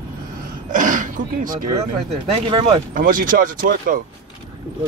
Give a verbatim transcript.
Cookie scared me. Right there. Thank you very much. How much you charge a twerk though?